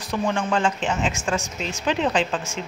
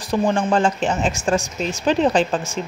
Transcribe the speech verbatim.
gusto mo nang malaki ang extra space, pwede kayo pag